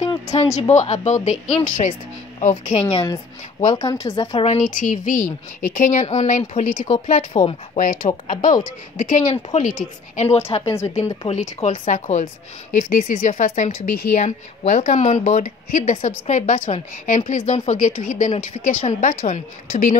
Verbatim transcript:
Something tangible about the interest of Kenyans. Welcome to Zafarani T V, a Kenyan online political platform where I talk about the Kenyan politics and what happens within the political circles. If this is your first time to be here, welcome on board, hit the subscribe button, and please don't forget to hit the notification button to be notified